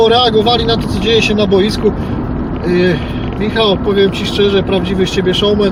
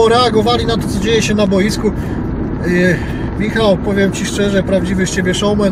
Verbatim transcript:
reagowali na to, co dzieje się na boisku. Michał, powiem Ci szczerze, prawdziwy z Ciebie showman.